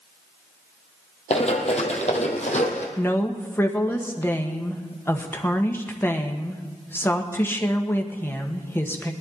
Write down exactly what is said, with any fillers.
No frivolous dame of tarnished fame sought to share with him his